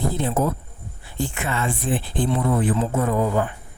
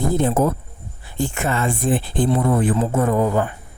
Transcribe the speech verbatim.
ngire ngo ikaze muri uyu mugoroba.